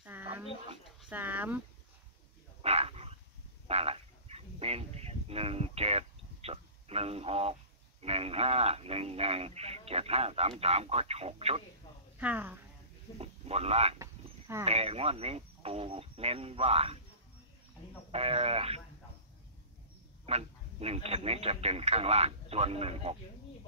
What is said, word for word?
สามสามอ่ะนั่นแหละนี่หนึ่งเจ็ดหนึ่งหกหนึ่งห้าหนึ่งหนึ่งเจ็ดห้าสามสามก็หกชุดค่ะบนล่างแต่งวดนี้ปู่เน้นว่าเออมันหนึ่งเจ็ดนี้จะเป็นข้างล่างส่วนหนึ่งหก